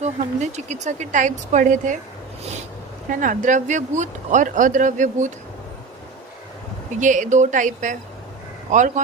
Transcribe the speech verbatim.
तो हमने चिकित्सा के टाइप्स पढ़े थे, है ना, द्रव्यभूत और अद्रव्यभूत, ये दो टाइप है। और कौन